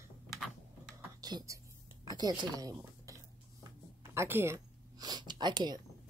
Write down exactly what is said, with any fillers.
I can't take it. I can't take it anymore. I can't. I can't.